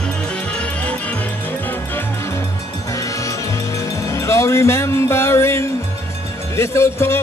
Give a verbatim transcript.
So remembering this old talk.